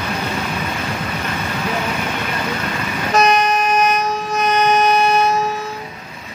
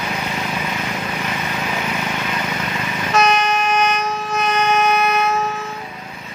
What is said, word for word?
(no speech)